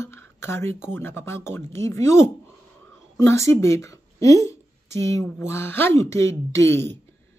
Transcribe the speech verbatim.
carry go, na Papa God give you. Now see, babe, hmm? The how you take day?